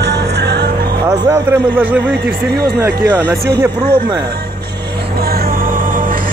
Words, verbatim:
А завтра мы должны выйти в серьезный океан, а сегодня пробная.